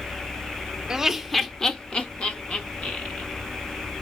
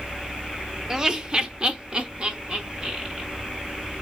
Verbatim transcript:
(no speech)